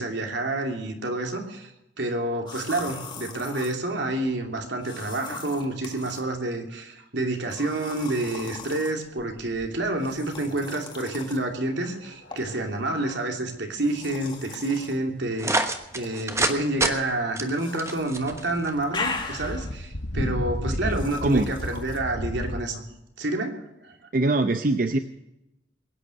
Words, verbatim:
a viajar y todo eso. Pero pues claro, detrás de eso hay bastante trabajo, muchísimas horas de dedicación, de estrés, porque claro, no siempre te encuentras, por ejemplo, a clientes que sean amables, a veces te exigen, te exigen, te, eh, te pueden llegar a tener un trato no tan amable, ¿sabes? Pero pues claro, uno ¿Cómo? tiene que aprender a lidiar con eso. ¿Sí, dime? Es que no, que sí, que sí.